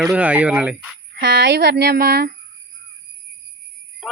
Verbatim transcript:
Hi പറഞ്ഞാളേ. Hi പറഞ്ഞമ്മ.